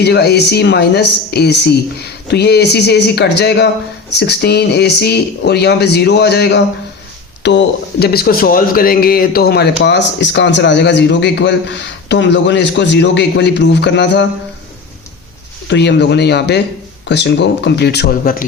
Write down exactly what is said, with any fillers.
जगह ए सी माइनस ए सी, तो ये ए सी से ए सी कट जाएगा, सिक्सटीन ए सी और यहाँ पे ज़ीरो आ जाएगा। तो जब इसको सॉल्व करेंगे तो हमारे पास इसका आंसर आ जाएगा ज़ीरो के इक्वल। तो हम लोगों ने इसको ज़ीरो के इक्वल ही प्रूव करना था, तो ये हम लोगों ने यहाँ पे क्वेश्चन को कंप्लीट सॉल्व कर लिया।